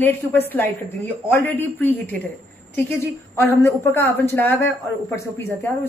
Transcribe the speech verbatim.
Plate के ऊपर slide कर देंगे। ऑलरेडी प्री हीटेड है, ठीक है जी। और हमने ऊपर का ओवन चलाया हुआ है और ऊपर से पिज्जा तैयार हो